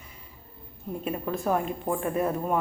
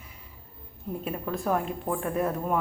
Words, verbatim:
இன்றைக்கி இந்த கொலுசை வாங்கி போட்டது அதுவும்